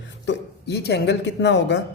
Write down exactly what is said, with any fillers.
तो each angle कितना होगा,